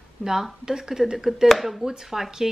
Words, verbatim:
Da? Uitați cât de, cât de drăguț fac ei.